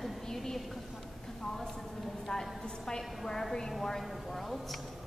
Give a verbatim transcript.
The beauty of Catholicism is that despite wherever you are in the world,